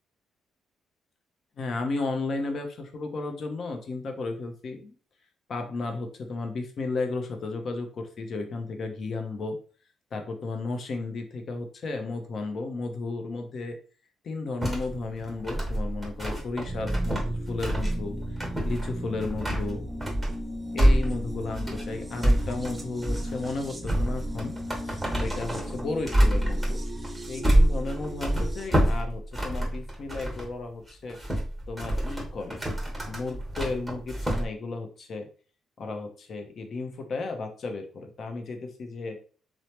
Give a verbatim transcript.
হ্যাঁ, আমি অনলাইনে ব্যবসা শুরু করার জন্য চিন্তা করে ফেলছি। পাবনার হচ্ছে তোমার বিসমিল্লাহ এগুলোর সাথে যোগাযোগ করছি যে ওইখান থেকে ঘি আনবো। তারপর তোমার নরসিংদী থেকে হচ্ছে মধু আনবো। মধুর মধ্যে তিন ধরনের মধু আমি আনবো। তোমার মনে করো সরিষার মধু, ফুলের মধু, লিচু ফুলের মধু, এই মধুগুলো আনতে চাই। আরেকটা মধু হচ্ছে মনে করতেছে না এখন, ওইটা হচ্ছে বড়ই ফুলের মধু। এই তিন ধরনের মধু আনতে চাই। আর হচ্ছে তোমার বিসমিল্লাহ এগুলো ওরা হচ্ছে তোমার ই করে, মুরগ কোয়েল মুরগির ছানা এগুলো হচ্ছে ওরা হচ্ছে এই ডিম ফুটায় বাচ্চা বের করে। তা আমি চাইতেছি যে